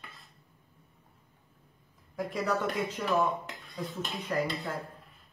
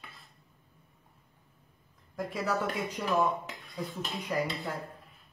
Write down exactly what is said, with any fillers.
perché dato che ce l'ho è sufficiente.